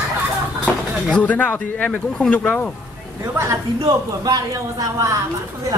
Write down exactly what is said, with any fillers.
Dù thế nào thì em ấy cũng không nhục đâu. Nếu bạn là tín đồ của Mario Ozawa, bạn không thể làm